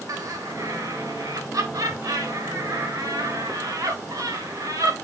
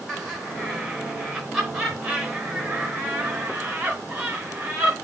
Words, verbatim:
(no speech)